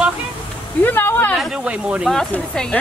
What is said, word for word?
Walking? You know what? I do way more than well, you. I was going to say, yeah.